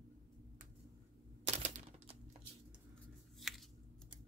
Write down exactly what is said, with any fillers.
(no speech)